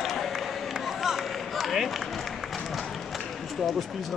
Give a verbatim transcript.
Du står op og spiser.